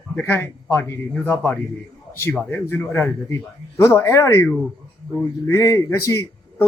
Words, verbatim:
ရခိုင်ပါတီတွေမျိုးသားပါတီတွေရှိပါတယ်ဦးဇင်းတို့အဲ့ဒါတွေလည်းသိပါတယ်သို့တော့အဲ့ဒါတွေကိုဟိုလေးလက်ရှိ